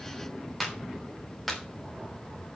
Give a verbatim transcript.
(no speech)